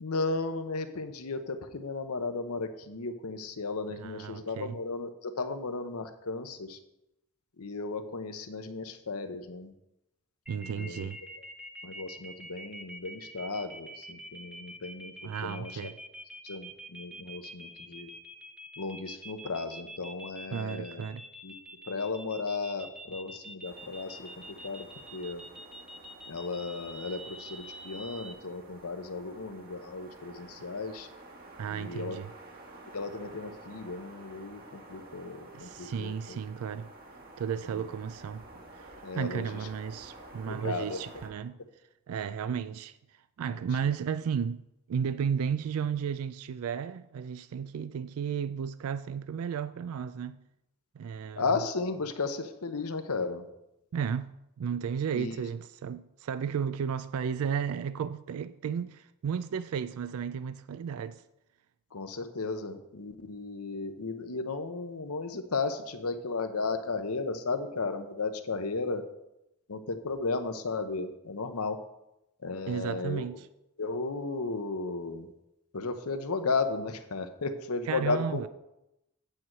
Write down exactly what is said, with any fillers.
Não, não me arrependi, até porque minha namorada mora aqui, eu conheci ela nas minhas, Ah, eu ok. estava morando, eu estava morando no Arkansas e eu a conheci nas minhas férias, né? E Entendi. um relacionamento bem, bem estável, assim, que não, não tem nem por que Ah, não ok. achar que seja um, um relacionamento de longuíssimo prazo. Então, Claro, é, claro. e para ela morar, para ela se mudar para lá seria complicado, porque ela, ela é professora de piano, então ela tem vários alunos, dá aulas presenciais, Ah, e ela, entendi. e ela também tem uma filha, né? E aí complica, complica Sim, sim, bastante. claro. Toda essa locomoção. É Ah, a caramba, logística mas uma complicada. logística, né? É, realmente. Ah, mas assim, independente de onde a gente estiver, a gente tem que, tem que buscar sempre o melhor para nós, né? Ah, sim, buscar ser feliz, né, cara? É, não tem jeito. A E gente sabe, sabe que, o, que o nosso país é, é co- é- tem muitos defeitos, mas também tem muitas qualidades. com certeza. E, e, e não, não hesitar se tiver que largar a carreira, sabe, cara? Mudar de carreira, não tem problema, sabe? É normal. É, eu, Exatamente. eu, eu já fui advogado, né, cara? Eu fui advogado por, Caramba!